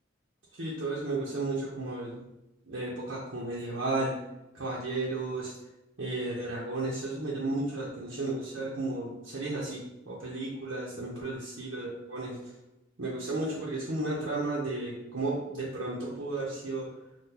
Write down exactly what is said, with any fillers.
Sí, todo eso me gusta mucho, como el- de época como medieval, caballeros, eh, dragones, eso me llama mucho la atención, me gusta ver como series así, o películas también por el estilo de dragones. Me gusta mucho porque es como una trama de cómo de pronto pudo haber sido